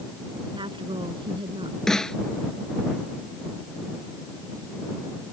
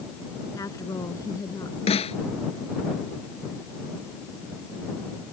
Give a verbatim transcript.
After all, he had not